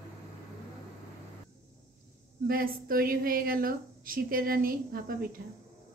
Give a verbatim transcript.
ব্যাস তৈরি হয়ে গেল শীতের রানী ভাপা পিঠা।